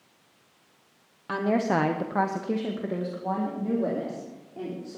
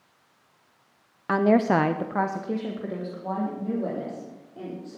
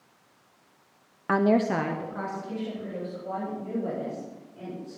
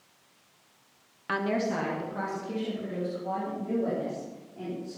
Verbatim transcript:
On their side, the prosecution produced one new witness, and